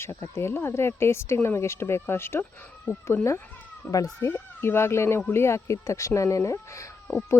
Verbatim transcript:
ಅವಶ್ಯಕತೆ ಇಲ್ಲ. ಆದರೆ ಟೇಸ್ಟಿಗೆ ನಮಗೆ ಎಷ್ಟು ಬೇಕೋ ಅಷ್ಟು ಉಪ್ಪನ್ನು ಬಳಸಿ. ಇವಾಗಲೇ ಹುಳಿ ಹಾಕಿದ ತಕ್ಷಣವೇ ಉಪ್ಪು